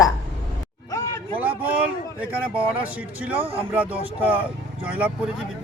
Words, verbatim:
ফলাফল এখানে বারোটা সিট ছিল, আমরা দশটা জয়লাভ করেছি।